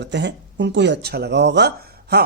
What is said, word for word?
करते हैं, उनको ये अच्छा लगा होगा। हाँ,